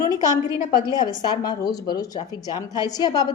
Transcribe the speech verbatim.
કામગીરીના પગલે આ વિસ્તારમાં રોજ બરોજ ટ્રાફિક જામ થાય છે। આ બાબતે